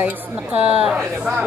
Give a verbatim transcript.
Guys, naka